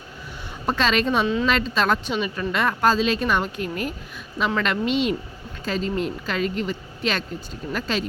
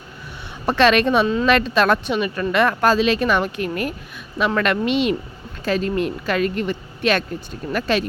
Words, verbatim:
അപ്പോൾ കറിയൊക്കെ നന്നായിട്ട് തിളച്ച് വന്നിട്ടുണ്ട്. അപ്പോൾ അതിലേക്ക് നമുക്കിനി നമ്മുടെ മീൻ കരിമീൻ കഴുകി വൃത്തിയാക്കി വെച്ചിരിക്കുന്ന കരി